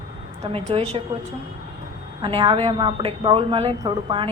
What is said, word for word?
તમે જોઈ શકો છો. અને હવે એમાં આપણે એક બાઉલમાં લઈને થોડું પાણી